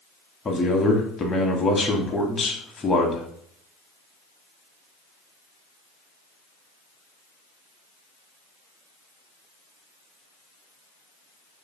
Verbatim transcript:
Of the other, the man of lesser importance, flood.